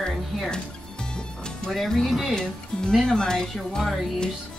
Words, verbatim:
in here. Whatever you do, minimize your water use